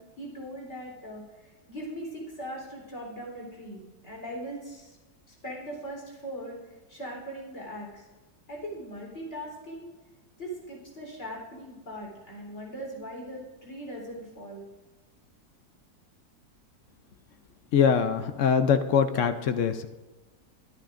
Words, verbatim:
He told that, uh, give me six hours to chop down a tree, and I will s- spend the first four sharpening the axe. I think multitasking just skips the sharpening part and wonders why the tree doesn't fall. Yeah, uh, that quote captured this.